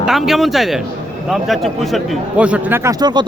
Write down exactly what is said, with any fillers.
দাম কেমন চাইলেন? দাম চাচ্ছে পঁয়ষট্টি। পঁয়ষট্টি না, কাস্টমার কত